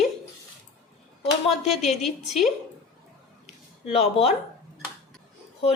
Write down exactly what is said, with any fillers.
ওর মধ্যে দিয়ে দিচ্ছি লবণ,